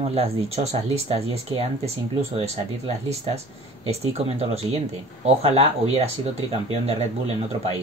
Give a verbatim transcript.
las dichosas listas, y es que antes incluso de salir las listas, Stick comentó lo siguiente: ojalá hubiera sido tricampeón de Red Bull en otro país.